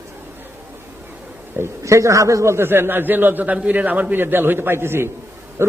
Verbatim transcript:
সেই জন্য হাফেজ বলতেছেন, আর যে লজ্জত আমি পীরের আমার পীরের দেয়াল হইতে পাইতেছি,